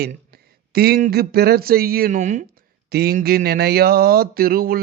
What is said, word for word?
தீங்கு பெறச் செய்யினும் தீங்கு நினையா திருவுள்ள